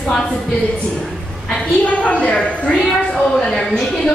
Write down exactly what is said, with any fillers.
responsibility. And even from they're three years old and they're making